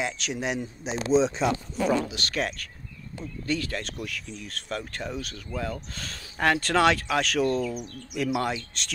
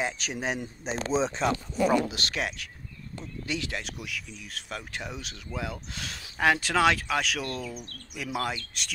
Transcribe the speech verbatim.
sketch and then they work up from the sketch. These days, of course, you can use photos as well. And tonight I shall, in my studio,